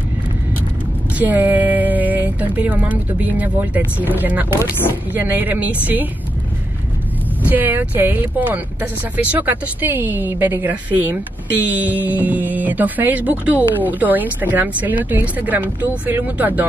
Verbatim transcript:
Και τον πήρε η μαμά μου και τον πήγε μια βόλτα έτσι λίγο για να, οψ, για να ηρεμήσει. Και οκ, okay, λοιπόν, θα σας αφήσω κάτω στην περιγραφή τη, το Facebook του, το Instagram, τη σελίδα του Instagram του φίλου μου του Αντώνη.